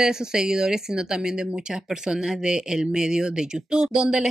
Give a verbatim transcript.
de sus seguidores, sino también de muchas personas del medio de YouTube, donde les